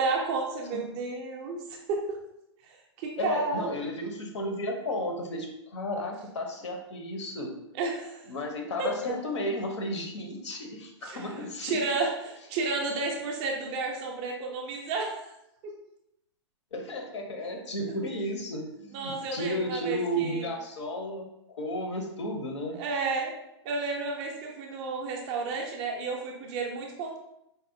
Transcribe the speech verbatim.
a conta, meu Deus. Que É, não, eu caro. levei um susto quando eu vi a conta. Eu falei, tipo, caraca, tá certo isso. Mas aí tava certo mesmo. Eu falei, gente, como assim? Tirando, tirando dez por cento do garçom para economizar. É tipo isso. Nossa, eu lembro Tira, uma tira vez o do que. garçom, come tudo, né? É, eu lembro uma vez que eu fui num restaurante, né? E eu fui com dinheiro muito contado.